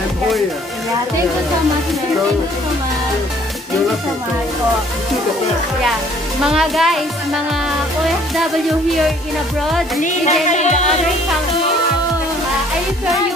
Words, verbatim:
Oh yeah. Yeah, thank you so much, man. Thank you so much. Thank you so much. Oh. Yeah. Mga guys, mga O F W here in abroad, in the other countries, uh, I refer you